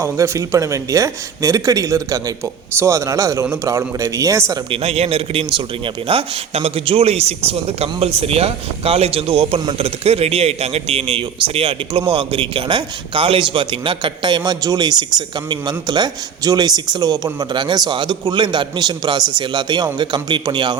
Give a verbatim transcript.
அவங்க ஃபில் பண்ண வேண்டிய நெருக்கடியில் இருக்காங்க இப்போது. ஸோ அதனால் அதில் ஒன்றும் ப்ராப்ளம் கிடையாது. ஏன் சார் அப்படின்னா, ஏன் நெருக்கடின்னு சொல்கிறீங்க அப்படின்னா, நமக்கு ஜூலை சிக்ஸ் வந்து கம்பல்சரியாக காலேஜ் வந்து ஓப்பன் பண்ணுறதுக்கு ரெடி ஆகிட்டாங்க டிஎன்ஏயு. சரியா, டிப்ளமோ அக்ரிக்கான காலேஜ் பார்த்திங்கன்னா கட்டாயமாக ஜூலை சிக்ஸ் கம்மிங் மந்தில் ஜூலை சிக்ஸில் ஓப்பன் பண்ணுறாங்க. ஸோ அதுக்குள்ளே இந்த அட்மிஷன் ப்ராசஸ் எல்லாத்தையும் அவங்க கம்ப்ளீட் பண்ணி ஆகணும்.